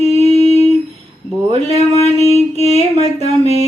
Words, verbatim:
બોલવાની કેમ તમે